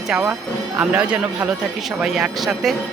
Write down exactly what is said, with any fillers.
চাওয়া আমরাও যেন ভালো থাকি সবাই একসাথে।